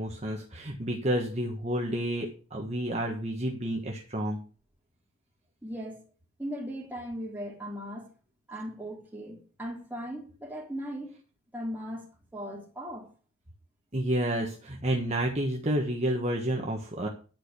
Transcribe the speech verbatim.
emotions because the whole day uh, we are busy being strong. Yes, in the daytime we wear a mask. I'm okay, I'm fine, but at night the mask falls off. Yes, and night is the real version of us.